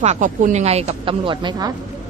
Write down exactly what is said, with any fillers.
ฝากขอบคุณยังไงกับตำรวจไหมคะ